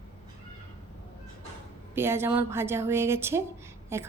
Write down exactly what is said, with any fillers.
পেঁয়াজ আমার ভাজা হয়ে গেছে। এখন